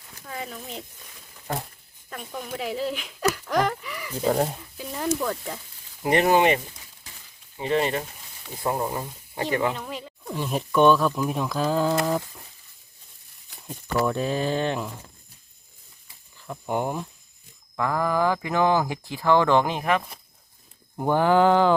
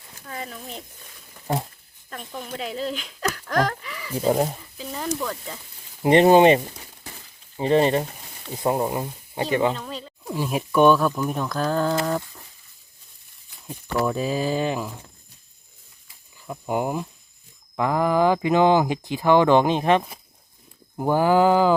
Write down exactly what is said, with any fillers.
พาน้องเมฆตั้งกล้องไม่ได้เลยเออหยิบเอาเลยเป็นเนินบดจ้ะนี่น้องเมฆนี่เด้อนี่เด้ออีกสองดอกนึงมาเก็บเอานี่เห็ดกอครับผมพี่น้องครับเห็ดกอแดงครับผมป้าพี่น้องเห็ดขี้เถ้าดอกนี่ครับว้าว